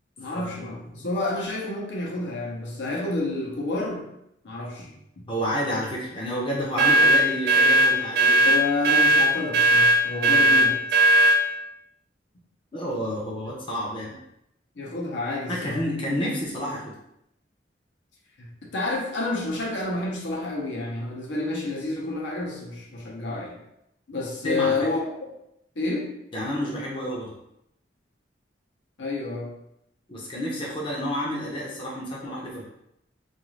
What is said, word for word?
معرفش بقى، بس هو انا شايفه ممكن ياخدها يعني، بس هياخد الكبار معرفش. هو عادي على فكره، يعني هو بجد هو عامل اداء يخليه ياخدها عادي هو جدا. انا مش معترض الصراحه، هو جامد موت. لا هو هو واد صعب يعني. ياخدها عادي انا كان الصراحه. كان نفسي صلاح ياخدها. انت عارف انا مش بشجع، انا ما بحبش صلاح قوي يعني، انا بالنسبه لي ماشي لذيذ وكل حاجه بس مش بشجعه يعني. بس سيم على آه، فكره، هو ايه. يعني انا مش بحبه قوي برضه. ايوه. بس كان نفسي ياخدها لان هو عامل اداء الصراحه من ساعه ما راح ليفربول.